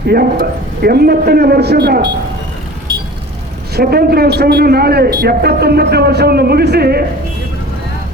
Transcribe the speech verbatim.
ಎಂಬತ್ತನೇ ವರ್ಷದ ಸ್ವತಂತ್ರೋತ್ಸವವನ್ನು ನಾಳೆ ಎಪ್ಪತ್ತೊಂಬತ್ತನೇ ವರ್ಷವನ್ನು ಮುಗಿಸಿ